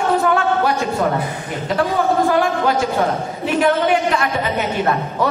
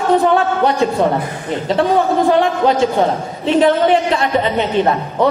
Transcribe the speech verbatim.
Waktu sholat wajib sholat, ketemu waktu sholat wajib sholat. Tinggal ngelihat keadaannya kita. Oh,